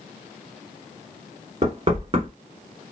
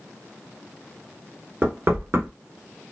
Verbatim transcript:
(no speech)